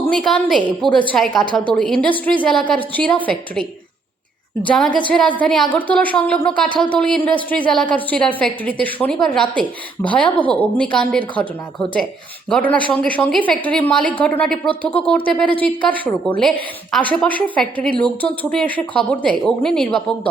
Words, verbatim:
অগ্নিকাণ্ডে পুরো ছাই কাঁঠালতলী ইন্ডাস্ট্রিজ এলাকার চিরা ফ্যাক্টরি। জানা গেছে, রাজধানী আগরতলা সংলগ্ন কাঁঠালতলী ইন্ডাস্ট্রিজ এলাকার চিরার ফ্যাক্টরিতে শনিবার রাতে ভয়াবহ অগ্নিকাণ্ডের ঘটনা ঘটে। ঘটনার সঙ্গে সঙ্গে ফ্যাক্টরির মালিক ঘটনাটি প্রত্যক্ষ করতে পেরে চিৎকার শুরু করলে আশেপাশের ফ্যাক্টরির লোকজন ছুটে এসে খবর দেয় অগ্নি নির্বাপক